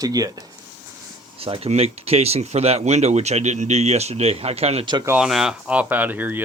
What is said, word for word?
to get. So I can make the casing for that window, which I didn't do yesterday. I kind of took on out, off out of here yesterday.